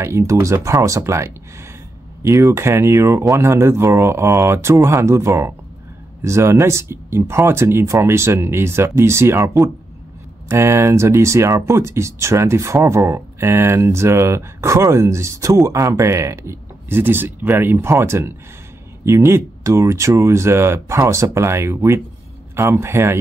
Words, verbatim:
into the power supply. You can use one hundred volt or two hundred volt. The next important information is the D C output. And the D C output is twenty-four volt and the current is two ampere. It is very important. You need to choose the power supply with ampere